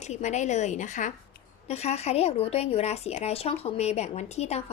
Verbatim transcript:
คลิปมาได้เลยนะคะนะคะใครที่อยากรู้ตัวเองอยู่ราศีอะไรช่องของเมย์แบ่งวันที่ตาม